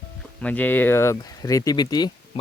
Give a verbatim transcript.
म्हणजे रेती बिती